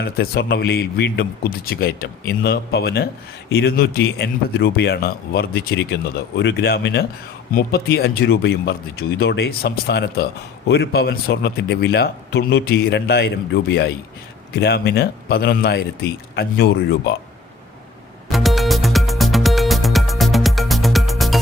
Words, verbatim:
ത്തെ സ്വർണ്ണവിലയിൽ വീണ്ടും കുതിച്ചുകയറ്റം. ഇന്ന് പവന് ഇരുന്നൂറ്റി എൺപത് രൂപയാണ് വർദ്ധിച്ചിരിക്കുന്നത്. ഒരു ഗ്രാമിന് മുപ്പത്തി അഞ്ച് രൂപയും വർദ്ധിച്ചു. ഇതോടെ സംസ്ഥാനത്ത് ഒരു പവൻ സ്വർണത്തിൻ്റെ വില തൊണ്ണൂറ്റി രണ്ടായിരം രൂപയായി. ഗ്രാമിന് പതിനൊന്നായിരത്തി അഞ്ഞൂറ് രൂപ.